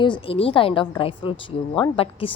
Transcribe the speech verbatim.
use any kind of dry fruits you want, but kismis